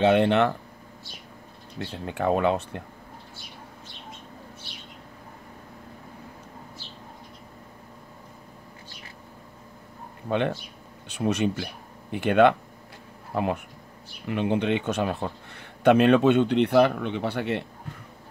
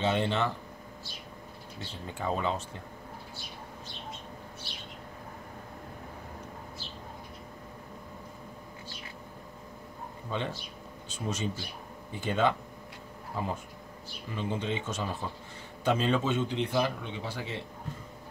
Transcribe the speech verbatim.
cadena, dices, me cago la hostia. ¿Vale? Es muy simple y queda, vamos, no encontraréis cosa mejor. También lo podéis utilizar, lo que pasa que